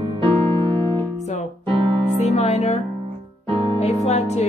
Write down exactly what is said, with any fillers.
So C minor, A flat two,